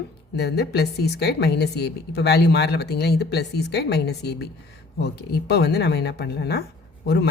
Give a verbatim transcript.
இது வந்து plus C square minus AB. இப்போ வேல்யூ மாறல பார்த்தீங்களா, இது plus C square minus AB. Okay, இப்போ வந்து நம்ம என்ன பண்ணலான்னா ஒரு